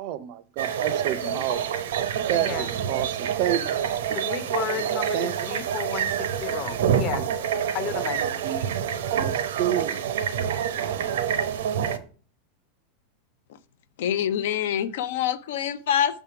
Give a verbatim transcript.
Oh my God, that's so powerful. That yeah. is awesome. Thank you. The Greek word number is three four one six zero. Yeah. I do the mic. Amen. Come on, Queen Faustina.